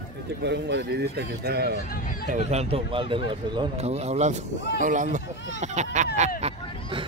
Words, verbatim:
Este fue un madridista que está hablando mal del Barcelona. Hablando, hablando.